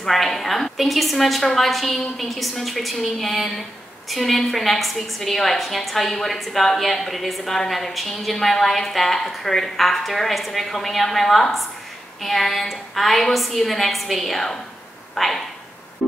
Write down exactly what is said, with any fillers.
where I am. Thank you so much for watching. Thank you so much for tuning in. Tune in for next week's video. I can't tell you what it's about yet, but it is about another change in my life that occurred after I started combing out my locks. And I will see you in the next video. Bye.